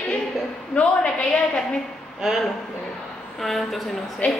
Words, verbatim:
No, la caída de Carnet. Ah, no. Ah, entonces no sé.